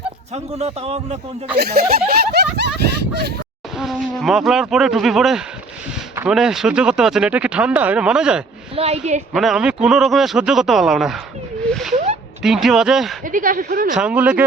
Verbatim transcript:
সঙ্গ না তাওয়াং না কোন জায়গায় মাফলার পরে টুপি পরে মানে সহ্য করতে পারছেন। এটা কি ঠান্ডা এটা মানা যায়? মানে আমি কোনো রকমের সহ্য করতে পারলাম না। তিনটে বাজে সাঙ্গু লেকে